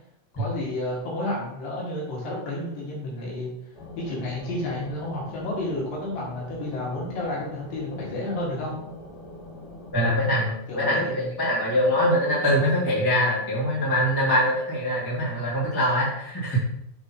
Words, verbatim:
có gì ờ, không hối hận, lỡ như ngồi sau lúc đấy tự nhiên mình lại đi chuyển ngành chi chảy, không học cho nốt đi rồi có tấm bằng là thế, bây giờ muốn theo đài công nghệ thông tin thì có phải dễ hơn được không, Nên là mấy thằng kiểu mấy thằng thế. mấy thằng mà vô nói mình đến năm tư mới phát hiện ra là kiểu mấy năm ba năm ba mới phát hiện ra là kiểu mấy thằng là không biết lo á.